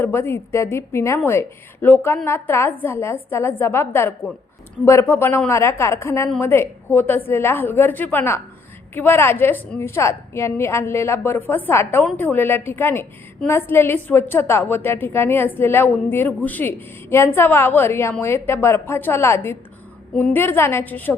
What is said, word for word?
सरबत इत्यादी पिण्यामुळे लोकांना त्रास झाल्यास त्याला जबाबदार कोण? बर्फ बनवणाऱ्या कारखान्यांमध्ये होत असलेल्या हलगर्जीपणा किंवा राजेश निषाद यांनी आणलेला बर्फ साठवून ठेवलेल्या ठिकाणी नसलेली स्वच्छता व त्या ठिकाणी असलेल्या उंदीर घुशी यांचा वावर यामुळे त्या बर्फाच्या लादीत उंदीर जाण्याची शक्यता